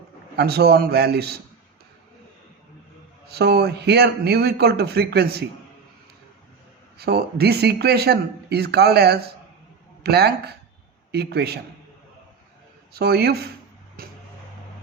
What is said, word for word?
and so on values. So here nu equal to frequency. So this equation is called as Planck equation. So if